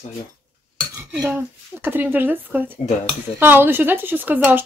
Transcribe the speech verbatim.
Твое. Да. Катрине тоже, да, сказать? Да, обязательно. А, он еще, знаете, еще сказал,